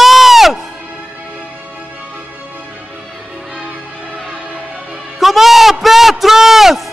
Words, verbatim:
Come on, Petrus!